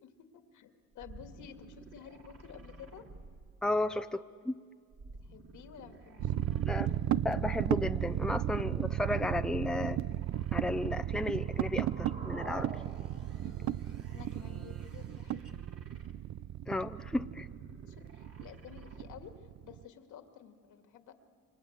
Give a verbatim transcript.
طيب بصي، انت شفتي هاري بوتر قبل كده؟ اه شفته. بتحبيه ولا ما بتحبيش النوع ده؟ لا بحبه جدا، انا اصلا بتفرج على ال على الافلام الاجنبي اكتر من العربي. انا كمان جدا جدا جدا. اه. مش الافلام اللي فيه قوي، بس شفته اكتر من مره، بحب